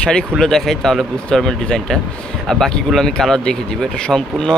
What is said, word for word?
শাড়ি খুলে দেখাই তাহলে বুঝতে পারবেন ডিজাইনটা, আর বাকিগুলো আমি কালার দেখিয়ে দিব। এটা সম্পূর্ণ